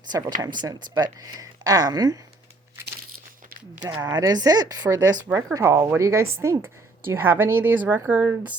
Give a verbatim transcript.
several times since. But um, that is it for this record haul. What do you guys think? Do you have any of these records